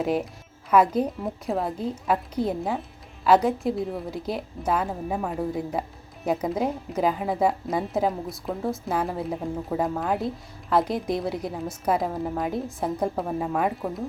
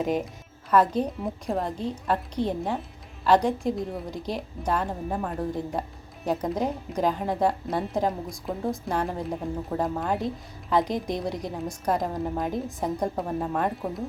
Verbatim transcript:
ಹಾಗೆ ಮುಖ್ಯವಾಗಿ ಅಕ್ಕಿಯನ್ನು ಅಗತ್ಯವಿರುವವರಿಗೆ ದಾನವನ್ನು ಮಾಡುವುದರಿಂದ, ಯಾಕಂದರೆ ಗ್ರಹಣದ ನಂತರ ಮುಗಿಸ್ಕೊಂಡು ಸ್ನಾನವೆಲ್ಲವನ್ನು ಕೂಡ ಮಾಡಿ ಹಾಗೆ ದೇವರಿಗೆ ನಮಸ್ಕಾರವನ್ನು ಮಾಡಿ ಸಂಕಲ್ಪವನ್ನು ಮಾಡಿಕೊಂಡು